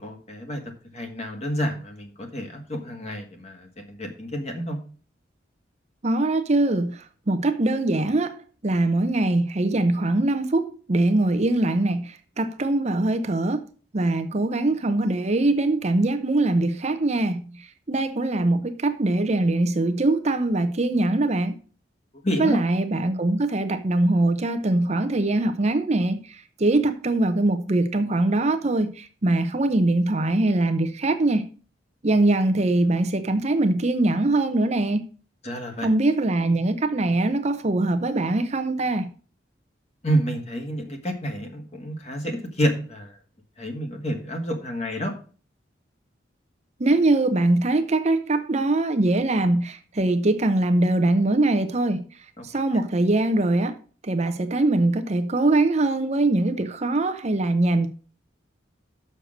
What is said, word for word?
Có cái bài tập thực hành nào đơn giản mà mình có thể áp dụng hàng ngày để mà rèn luyện tính kiên nhẫn không? Có đó chứ. Một cách đơn giản á, là mỗi ngày hãy dành khoảng năm phút để ngồi yên lặng nè, tập trung vào hơi thở và cố gắng không có để ý đến cảm giác muốn làm việc khác nha. Đây cũng là một cái cách để rèn luyện sự chú tâm và kiên nhẫn đó bạn. Thú vị Với đó. lại bạn cũng có thể đặt đồng hồ cho từng khoảng thời gian học ngắn nè, chỉ tập trung vào cái một việc trong khoảng đó thôi mà không có nhìn điện thoại hay làm việc khác nha. Dần dần thì bạn sẽ cảm thấy mình kiên nhẫn hơn nữa nè. Ra là vậy. Không biết là những cái cách này á, nó có phù hợp với bạn hay không ta? Ừm, mình thấy những cái cách này nó cũng khá dễ thực hiện và mình thấy mình có thể áp dụng hàng ngày đó. Nếu như bạn thấy các cái cách đó dễ làm thì chỉ cần làm đều đặn mỗi ngày thôi. Ô Sau một thời gian rồi á, thì bạn sẽ thấy mình có thể cố gắng hơn với những cái việc khó hay là nhàm